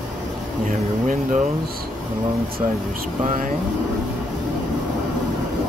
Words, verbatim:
You have your windows alongside your spine.